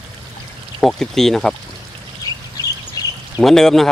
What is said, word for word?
หกสิบสี่นะครับเหมือนเดิมนะครับ